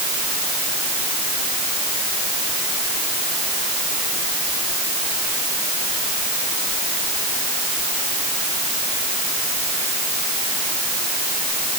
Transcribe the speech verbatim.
(no speech)